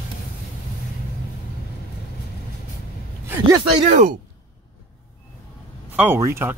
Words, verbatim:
Yes, they do! Oh, were you talking?